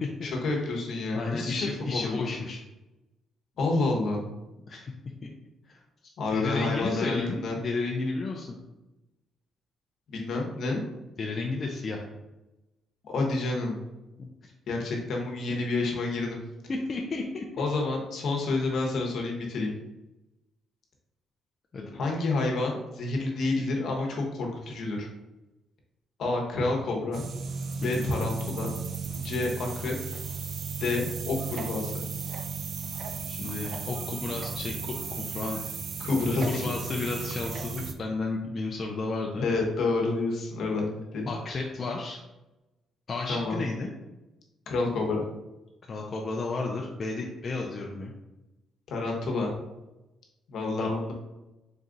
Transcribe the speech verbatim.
Şaka yapıyorsun ya. Aynen Nasıl işi şef işi o olabiliyorsun? şef. Allah Allah. Deri Harbiden rengini hayvanlar söyleyeyim. aleminden. Deri rengini biliyor musun? Bilmem ne. Deri rengi de siyah. Hadi canım. Gerçekten bugün yeni bir yaşıma girdim. O zaman son sözü ben sana sorayım, bitireyim. Hadi Hangi bakayım. hayvan zehirli değildir ama çok korkutucudur? A. Kral kobra, B. Tarantula, C. Akrep, D. Ok kurbağası. Şimdi ok kubrası şey ku- kubra ok Kıbrıs. kurbağası biraz şanssızlık benden benim soruda vardı. Evet, doğru diyorsun. Oradan gitti. Akrep var. A şıkkı Tamam. neydi? Kral kobra. Kral kobrada vardır. B, B yazıyorum ya. Tarantula. Vallahi Tar-